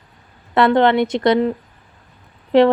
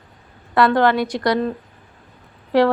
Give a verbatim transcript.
तांदूळ आणि चिकन व्यवस्थित